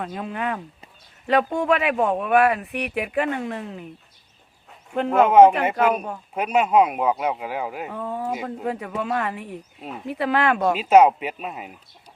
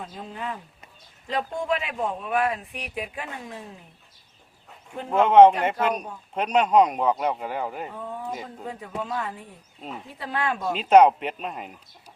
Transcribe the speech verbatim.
งามๆแล้วปู่บ่ได้บอกว่าอันสี่เจ็ดก็หนึ่งหนึ่งนี่เพิ่นบอกว่าจังเก่าบ่เพิ่นมาห้องบอกแล้วก็แล้วเด้ออ๋อเพิ่นเพิ่นจะบ่มานี่อีกมีแต่มาบอกมีแต่เอาเป็ดมาให้